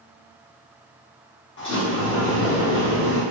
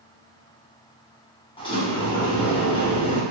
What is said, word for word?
(no speech)